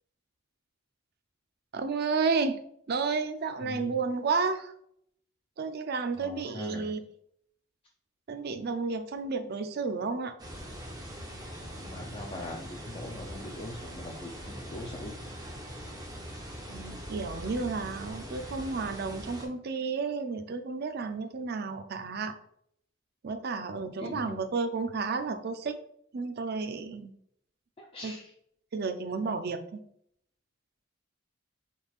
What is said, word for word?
Ông ơi, tôi dạo Ừ. này buồn quá. Tôi đi làm tôi Ồ, bị sao vậy? tôi bị đồng nghiệp phân biệt đối xử ông ạ. Mà sao bà làm gì đến nỗi mà phân biệt đối xử mà đồng nghiệp phân biệt đối xử? Kiểu như là tôi không hòa đồng trong công ty ấy, thì tôi không biết làm như thế nào cả. Với cả ở chỗ Kiểu làm như của tôi cũng khá là toxic. Nhưng tôi, tôi bây giờ chỉ muốn bỏ việc thôi.